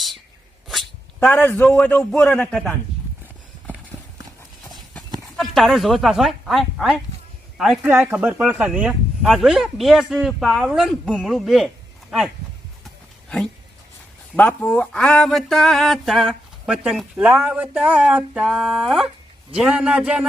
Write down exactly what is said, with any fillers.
તારે જોવું હોય તો ઉભો રહે નકર તાને તારે જોવો પાછો આય આય આય કે આય ખબર પડે કે નહીં આ જોઈએ બે પાવડો ને ભૂમડું બે આય હઈ બાપુ આવતા હતા પતંગ લાવતા હતા જેના જેના